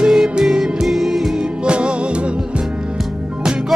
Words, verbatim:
sleepy people.